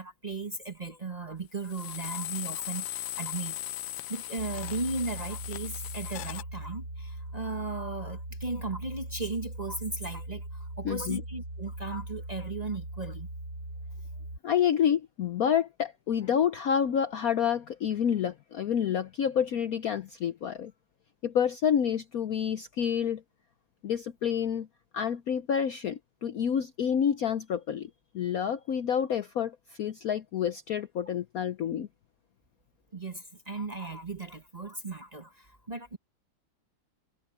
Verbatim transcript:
plays a, big, uh, a bigger role than we often admit. With, uh, being in the right place at the right time uh, can completely change a person's life. Like Mhm. opportunities don't come to everyone equally. I agree, but without hard work, hard work even luck, even lucky opportunity can slip away. A person needs to be skilled, discipline, and preparation to use any chance properly. Luck without effort feels like wasted potential to me. Yes, and I agree that efforts matter, but